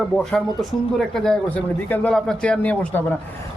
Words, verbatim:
বসার মতো সুন্দর একটা জায়গা করছে, মানে বিকালবেলা আপনার চেয়ার নিয়ে বসতে হবে না,